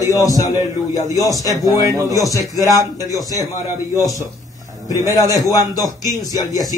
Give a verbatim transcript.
Dios, aleluya. Dios es bueno, Dios es grande, Dios es maravilloso. Primera de Juan dos, quince al dieciséis.